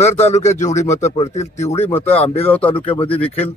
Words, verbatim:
शहर तालुक्यात जेवढी मतं पडतील तेवढी मतं आंबेगाव तालुक्यामध्ये देखील